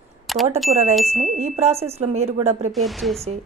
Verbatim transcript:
తోటకూర రైస్ని ఈ ప్రాసెస్లో మీరు కూడా ప్రిపేర్ చేసి